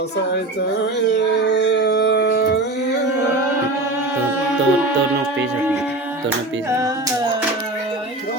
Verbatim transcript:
ตัวตัวตัวน้องปีชตัวน้องปี